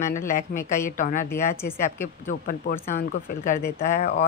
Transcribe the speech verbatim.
मैंने लैक्मे का ये टोनर दिया है, जिससे आपके जो ओपन पोर्स हैं उनको फिल कर देता है और